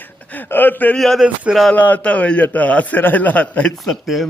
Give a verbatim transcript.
ਉਹ ਤੇਰੀ ਆਦੇ ਸਿਰਾ ਲਾਤਾ ਬਈ ਜਟਾ ਸਿਰਾ ਲਾਤਾ ਸੱਤੇ